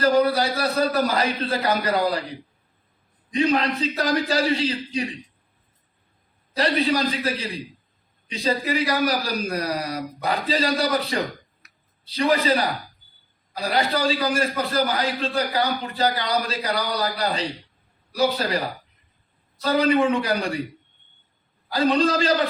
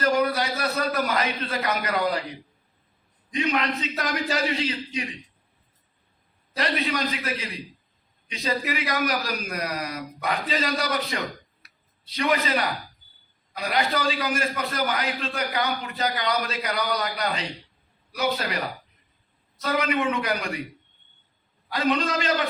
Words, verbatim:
जवळ जायचं असेल तर महायुतीचं काम करावं लागेल. ही मानसिकता आम्ही त्या दिवशी केली, त्या दिवशी मानसिकता केली की शेतकरी काम भारतीय जनता पक्ष, शिवसेना आणि राष्ट्रवादी काँग्रेस पक्ष महायुतीचं काम पुढच्या काळामध्ये करावं लागणार आहे लोकसभेला सर्व निवडणुकांमध्ये. आणि म्हणून आम्ही या